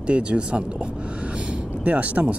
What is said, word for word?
定じゅうさんどで、明日も